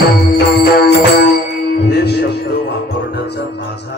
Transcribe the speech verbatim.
हे शब्द वापरण्याचा माझा